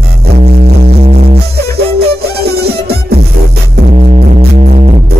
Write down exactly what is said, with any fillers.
(no speech)